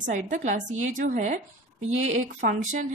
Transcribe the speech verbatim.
Side the class. ये जो है ये एक फंक्शन